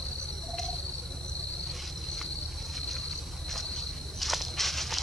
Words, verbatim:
(no speech)